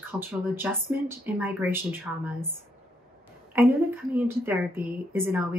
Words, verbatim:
cultural adjustment, and migration traumas. I know that coming into therapy isn't always